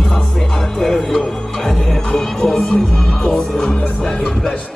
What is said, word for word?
Tracé à l'intérieur, un élève posé, posé, la salle est bêche.